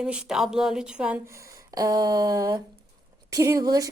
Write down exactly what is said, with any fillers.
demişti abla lütfen e, piril bulaşık